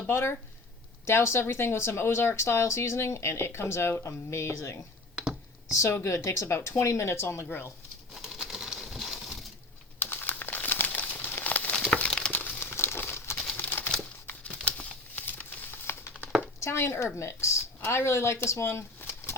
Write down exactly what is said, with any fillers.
butter, douse everything with some Ozark-style seasoning, and it comes out amazing. So good. Takes about twenty minutes on the grill. Italian herb mix. I really like this one.